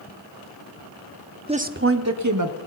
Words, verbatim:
At this point, there came a